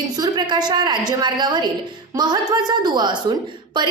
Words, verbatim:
सूर्यप्रकाशा राज्यमार्गावरील महत्त्वाचा दुवा असून